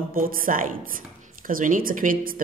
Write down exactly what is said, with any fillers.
both sides, because we need to create the